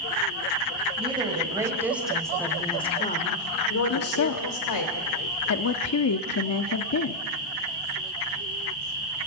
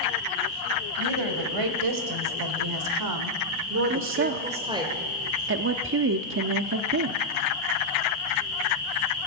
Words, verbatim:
Neither the great distance that he has come, nor the If so, fruitless labor. at what period can they have been?